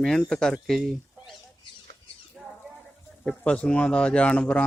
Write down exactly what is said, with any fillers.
ਮਿਹਨਤ ਕਰਕੇ ਜੀ ਤੇ ਪਸ਼ੂਆਂ ਦਾ ਜਾਨਵਰਾਂ